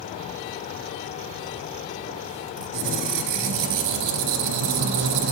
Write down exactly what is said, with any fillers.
(no speech)